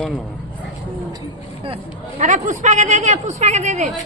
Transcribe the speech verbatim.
अरे पुष्पा के दे दे, पुष्पा के दे दे।